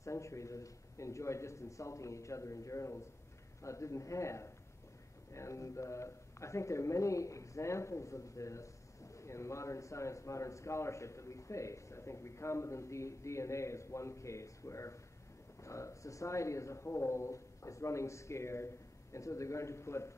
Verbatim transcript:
century that enjoyed just insulting each other in journals uh, didn't have. And uh, I think there are many examples of this in modern science, modern scholarship that we face. I think recombinant D DNA is one case where uh, society as a whole is running scared, and so they're going to put